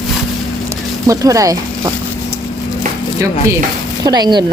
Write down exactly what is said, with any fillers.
หมดเท่าไหร่จบที่เท่าไหร่เงิน